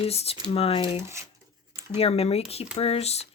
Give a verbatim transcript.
used my We Are Memory Keepers